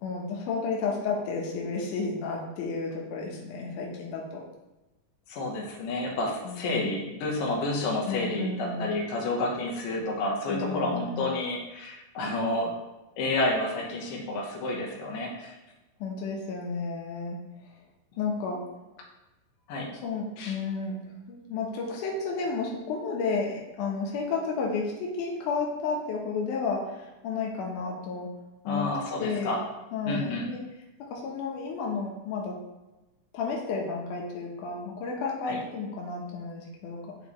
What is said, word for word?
ほんとに助かってるし、嬉しいなっていうところですね、最近だと。そうですね。やっぱ、すうん。整理、文その文章の整うんうんうん。理だったり、箇条書きにするとか、そういうところは本当に、あの、エーアイ は最近進歩がすごいですよね。ほんとですよね。なんかはい。そう、うーん、ま、直接でもそこまで、あの、生活が劇的に変わったっていうほどでは、ま、ないかなと思っああ、てそうですて、か。うんはい。うん。で、なんかその今のまだ試してる段階というか、ま、これから変わっはい。てくのかなと思うんですけど、なんか